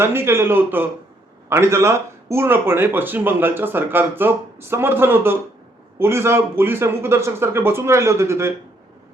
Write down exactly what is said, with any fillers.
त्यांनी केलेलं होतं आणि त्याला पूर्णपणे पश्चिम बंगालच्या सरकारचं समर्थन होतं. पोलीस पोलीस मुखदर्शक सारखे बसून राहिले होते तिथे.